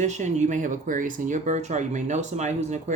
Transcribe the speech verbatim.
You may have Aquarius in your birth chart. You may know somebody who's an Aquarius.